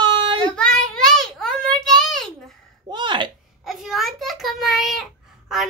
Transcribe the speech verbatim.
Bye. Goodbye. Wait, one more thing. What? If you want to come right on